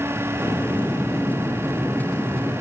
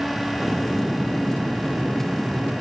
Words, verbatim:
(no speech)